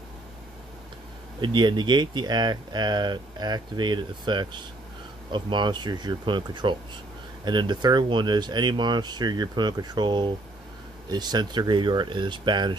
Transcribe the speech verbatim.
Yeah, negate the act, uh, activated effects of monsters your opponent controls. And then the third one is any monster your opponent control is sent to the graveyard and is banished